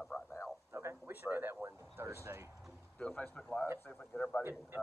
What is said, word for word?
right now. Okay, we should but do that one Thursday. Do a Facebook Live, yep. See if we can get everybody. It, it,